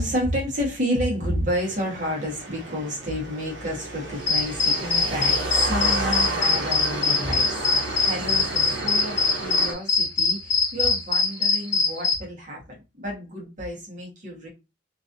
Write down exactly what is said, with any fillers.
Sometimes I feel like goodbyes are hardest because they make us recognize the impact someone had on our lives. Hello is full of curiosity. You're wondering what will happen, but goodbyes make you